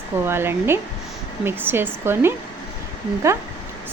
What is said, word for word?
చేసుకోవాలండి. మిక్స్ చేసుకొని ఇంకా